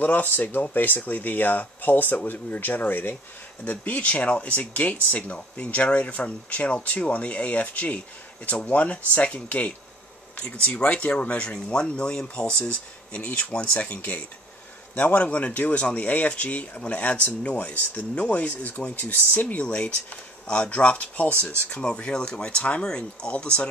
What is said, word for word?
split-off signal, basically the uh, pulse that was, we were generating, and the B channel is a gate signal being generated from channel two on the A F G. It's a one second gate. You can see right there we're measuring one million pulses in each one second gate. Now what I'm going to do is on the A F G I'm going to add some noise. The noise is going to simulate uh, dropped pulses. Come over here, look at my timer, and all of a sudden